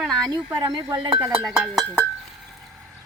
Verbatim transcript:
પણ આની ઉપર અમે ગોલ્ડન કલર લગાવ્યો છે.